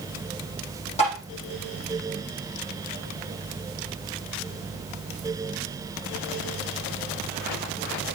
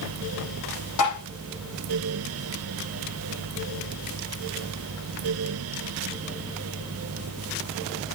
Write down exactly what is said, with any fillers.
(no speech)